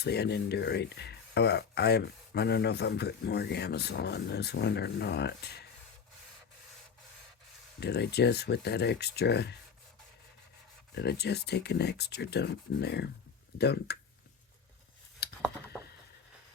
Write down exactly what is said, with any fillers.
I didn't do it right. Oh, well, I, I don't know if I'm putting more Gamsol on this one or not. Did I just, with that extra, did I just take an extra dump in there? Dunk.